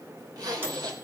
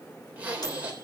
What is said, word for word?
(no speech)